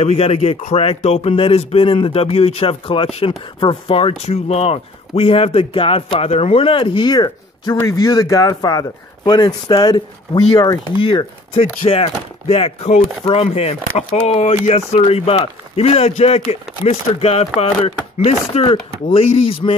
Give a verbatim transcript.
we got to get cracked open that has been in the W H F collection for far too long. We have The Godfather, and we're not here to review The Godfather, but instead we are here to jack that coat from him. Oh, yes, sir, Bob. Give me that jacket, Mister Godfather, Mister Ladies Man.